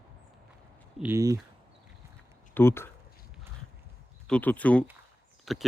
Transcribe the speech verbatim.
І тут, тут оцю таке